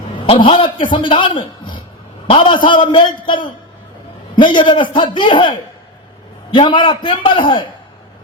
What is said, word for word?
और भारत के संविधान में बाबा साहब अम्बेडकर ने यह व्यवस्था दी है, यह हमारा प्रेम्बल है